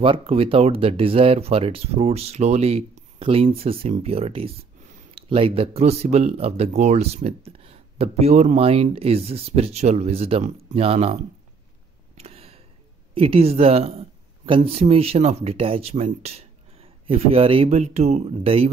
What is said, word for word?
Work without the desire for its fruit slowly cleanses impurities. Like the crucible of the goldsmith, the pure mind is spiritual wisdom, jnana. It is the consummation of detachment. If you are able to dive